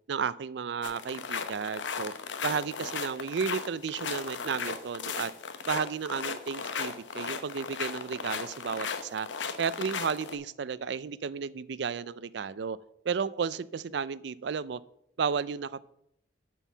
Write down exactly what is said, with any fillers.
ng aking mga kaibigan. So, bahagi kasi namin yearly tradition namin namin 'to 'no at bahagi ng aming Thanksgiving Day yung pagbibigay ng regalo sa bawat isa. Kaya tuwing holidays talaga ay hindi kami nagbibigayan ng regalo. Pero ang concept kasi namin dito, alam mo, bawal yung naka